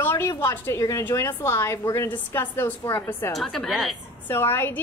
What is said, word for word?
already have watched it. You're going to join us live. We're going to discuss those four episodes. Talk about yes. it. So our idea